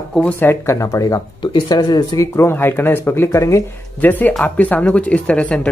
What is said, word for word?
आपको वो सेट करना पड़ेगा। तो इस तरह से जैसे कि क्रोम हाइड करना है, इस पर क्लिक करेंगे, जैसे आपके सामने कुछ इस तरह से